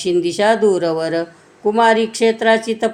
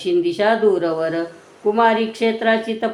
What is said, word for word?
शिंदिशा दूरवर कुमारी क्षेत्राची तप